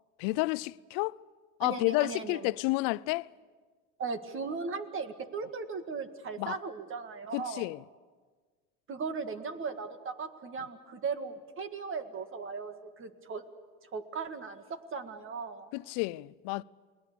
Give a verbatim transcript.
배달을 시켜? 아 아니, 아니, 배달을 아니, 아니, 시킬 때 아니. 주문할 때? 네. 주문할 때 이렇게 똘똘똘똘 잘 싸서 막 오잖아요. 그치. 그거를 냉장고에 놔뒀다가 그냥 그대로 캐리어에 넣어서 와요. 그 젓 젓갈은 안 썩잖아요. 그치. 맞